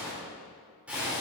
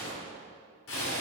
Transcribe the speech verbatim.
(no speech)